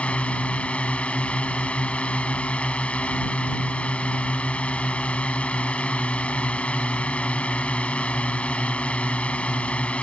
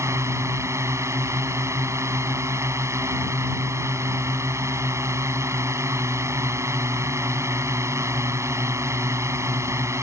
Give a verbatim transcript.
(no speech)